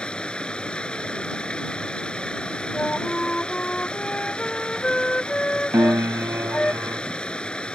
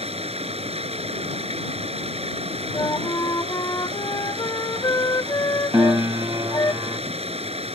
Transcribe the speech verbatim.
(no speech)